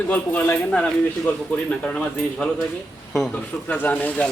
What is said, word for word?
গল্প করা লাগে না, আর আমি বেশি গল্প করি না, কারণ আমার জিনিস ভালো থাকে, দর্শকরা জানে।